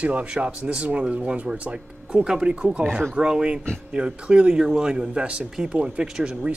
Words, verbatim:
you'll have shops, and this is one of those ones where it's like cool company, cool culture, yeah. growing. You know, clearly you're willing to invest in people and fixtures and resources.